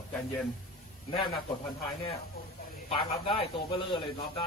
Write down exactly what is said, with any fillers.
ใจเย็นแน่หนักกดพันท้ายแน่ปากรับได้ตัวเบลอเลยรับได้